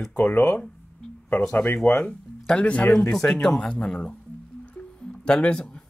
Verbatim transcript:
el color, pero sabe igual. Tal vez sabe un diseño, poquito más, Manolo. Tal vez...